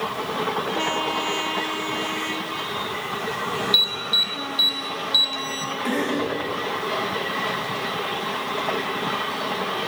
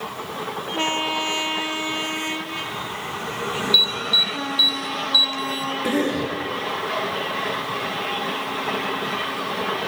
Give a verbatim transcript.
(no speech)